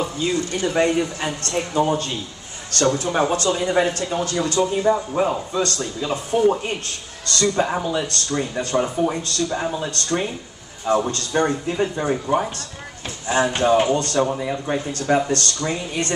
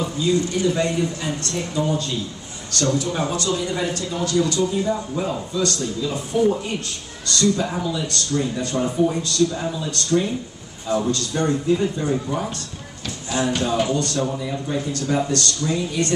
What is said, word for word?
New, innovative and technology. So we're talking about what sort of innovative technology are we talking about? Well, firstly, we've got a four inch Super AMOLED screen. That's right, a four inch Super AMOLED screen, uh, which is very vivid, very bright. And uh, also one of the other great things about this screen is